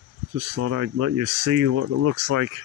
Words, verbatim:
Just thought I'd let you see what it looks like